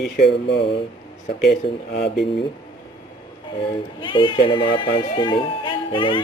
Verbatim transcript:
Sherma sa Quezon Avenue. Uh, post siya ng mga fans ni May.